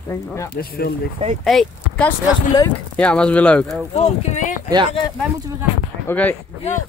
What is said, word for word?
Ja. Dus film dit. Hey, hey Kas, was weer leuk? Ja, was weer leuk. Volgende keer weer. En ja. weer, uh, wij moeten weer gaan. Oké. Okay.